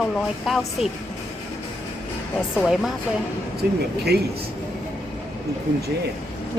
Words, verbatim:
ร้อยเก้าสิบแต่สวยมากเลยซึ่งแบบเคสลูกคุณเจ